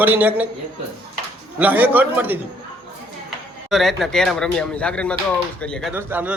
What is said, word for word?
કરીને એક ને લા એક કટ મારી દીધી તો રાતના કેરમ રમી અમે જાગરણમાં તો આવું કરીએ કે દોસ્ત આમ